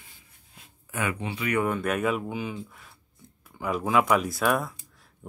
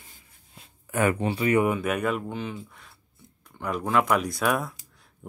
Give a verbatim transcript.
algún río donde haya algún alguna palizada